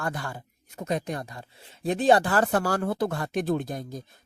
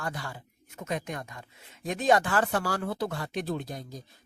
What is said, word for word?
आधार, इसको कहते हैं आधार। यदि आधार समान हो तो घाते जुड़ जाएंगे।